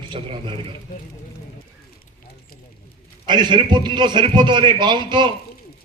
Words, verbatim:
చంద్రబాబు నాయుడు గారు. అది సరిపోతుందో సరిపోదో అనే భావంతో